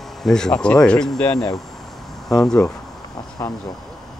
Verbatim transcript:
Nice and quiet. That's it trimmed there now. Hands off. That's hands off.